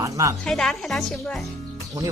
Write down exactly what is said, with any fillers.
หวานมากให้ดัดให้ดัดชิมด้วย